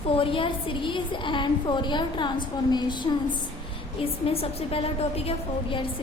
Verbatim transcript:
Fourier series and Fourier transformations. इसमें सबसे पहला टॉपिक है फोरियर